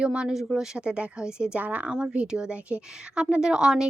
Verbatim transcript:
প্রিয় মানুষগুলোর সাথে দেখা হয়েছে যারা আমার ভিডিও দেখে। আপনাদের অনেক